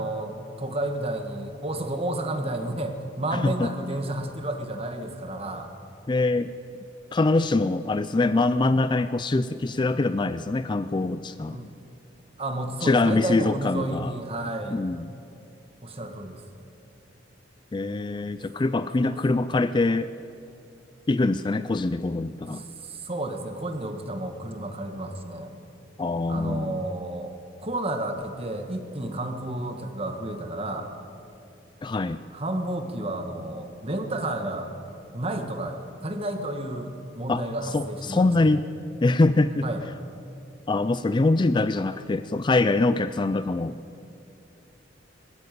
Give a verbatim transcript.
都会みたいに大阪大阪みたいにねまんべんなく電車走ってるわけじゃないですから。で必ずしもあれですね、真ん中にこう集積してるわけでもないですよね、観光地が。あ、もう違う海水族館とか。はい、うん、おっしゃる通りです。えー、じゃあ車みんな車借りて行くんですかね、個人で行動に行ったら。そうですね、個人で起きたらもう車借りてますしね。あ、あのー、コロナが明けて一気に観光客が増えたから、はい、繁忙期はあのレンタカーがないとか足りないという問題が発生して、そ, そんなにはい、あ、もうそう日本人だけじゃなくて、そう海外のお客さんとかも。